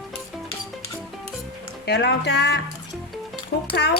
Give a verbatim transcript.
เดี๋ยวเราจะคลุกเคล้า